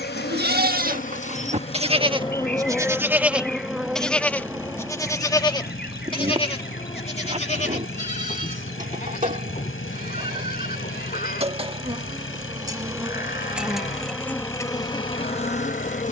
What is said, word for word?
(no speech)